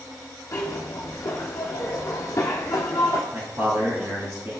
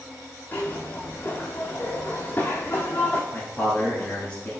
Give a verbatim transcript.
My father learned to speak